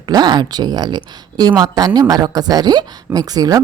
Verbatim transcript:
Add చేయాలి. ఈ మొత్తాన్ని మరొకసారి మిక్సీలో